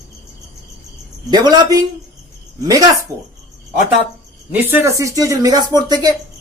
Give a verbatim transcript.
Developing মেগাস্পোর্ট, অর্থাৎ নিশ্চয়ই এটা সৃষ্টি হয়েছিল মেগাস্পোর্ট থেকে।